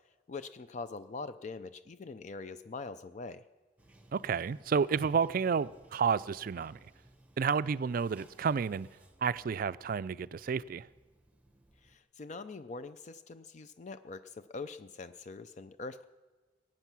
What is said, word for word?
which can cause a lot of damage even in areas miles away. Okay. So if a volcano caused a tsunami, then how would people know that it's coming and actually have time to get to safety? Tsunami warning systems use networks of ocean sensors and earth